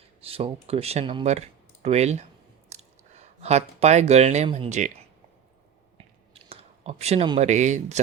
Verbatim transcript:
so question number twelve, हातपाय गळणे म्हणजे option number A